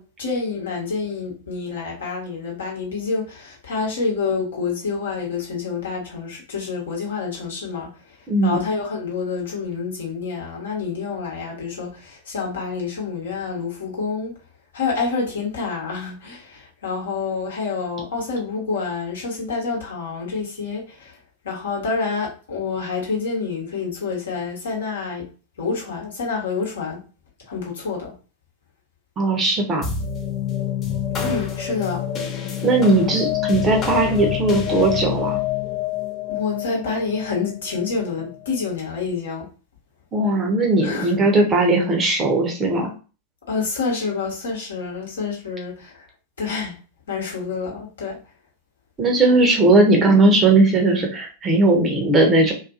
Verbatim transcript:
建议蛮建议你来巴黎的。巴黎毕竟它是一个国际化一个全球大城市，就是国际化的城市嘛，然后它有很多的著名的景点啊，那你一定要来呀。比如说像巴黎圣母院啊、卢浮宫，还有埃菲尔铁塔，然后还有奥赛博物馆、圣心大教堂这些。然后当然我还推荐你可以坐一下塞纳游船，塞纳河游船很不错的。哦，是吧？嗯，是的。那你这你在巴黎住了多久了？我在巴黎很挺久的了，第九年了已经。哇，那你你应该对巴黎很熟悉了。呃，算是吧，算是算是，对，蛮熟的了，对。那就是除了你刚刚说那些就是很有名的那种